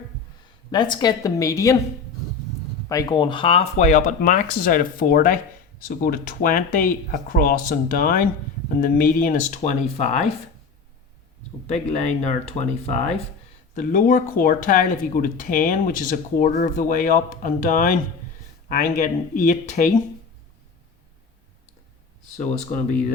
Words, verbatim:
Let's get the median by going halfway up. It maxes out at forty. So go to twenty across and down, and the median is twenty-five. So big line there, twenty-five. The lower quartile, if you go to ten, which is a quarter of the way up and down, I'm getting eighteen. So it's going to be